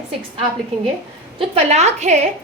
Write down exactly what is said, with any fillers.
Six आप लिखेंगे। जो तलाक है